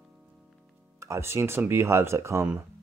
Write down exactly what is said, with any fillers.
I've seen some beehives that come